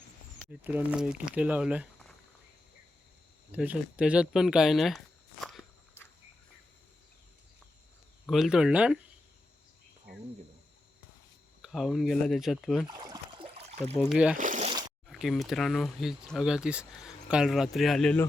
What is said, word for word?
मित्रांनो एक इथे लावलाय, त्याच्यात त्याच्यात पण काय नाही. गोल तोडला, खाऊन गेला खाऊन गेला त्याच्यात पण. तर बघूया की मित्रांनो, ही जागा तीच काल रात्री आलेलो